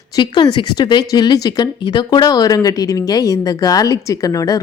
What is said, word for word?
chicken sixty five, chilli chicken இதை கூட ஓரம் கட்டிடுவீங்க இந்த கார்லிக் சிக்கனோட